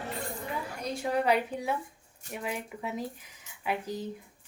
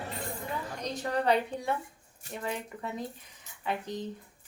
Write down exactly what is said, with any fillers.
এই সময় বাড়ি ফিরলাম, এবারে একটুখানি আর কি